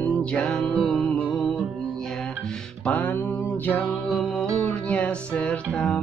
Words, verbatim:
Panjang umurnya, panjang umurnya serta